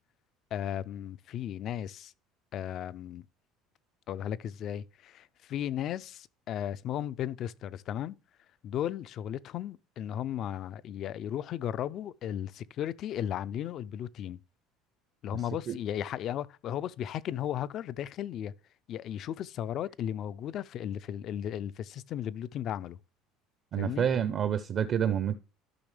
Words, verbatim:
آم، في ناس، آم، اقولها لك ازاي. في ناس آه، اسمهم بين تيسترز، تمام. دول شغلتهم ان هم ي- يروحوا يجربوا السكيورتي اللي عاملينه البلو تيم. اللي هم بص ي- يح... يعني هو هو بص بيحاكي ان هو هاكر داخل ي... ي- يشوف الثغرات اللي موجوده في اللي في ال- اللي في السيستم اللي البلو تيم ده عمله. انا فاهمني؟ فاهم اه، بس ده كده مهمته.